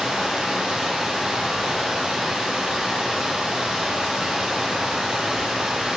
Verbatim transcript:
(no speech)